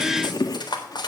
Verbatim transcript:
(no speech)